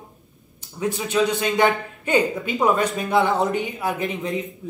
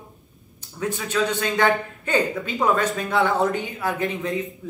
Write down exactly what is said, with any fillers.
Winston Churchill saying that, hey, the people of West Bengal are already are getting very